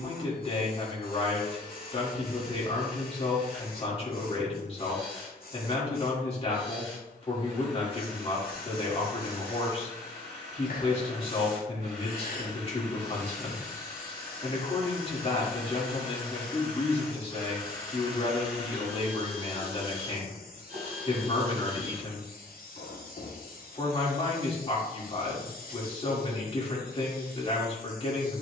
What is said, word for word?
The day having arrived, Don Quixote armed himself and Sancho arrayed himself, and mounted on his Dapple, for he would not give him up though they offered him a horse, he placed himself in the midst of the troop of huntsmen. And according to that the gentleman had good reason to say he would rather be a labouring man than a king, if vermin are to eat him. For my mind is occupied with so many different things that I was forgetting the